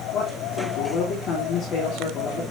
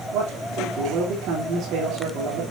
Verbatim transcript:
What people will become in this fatal circle of the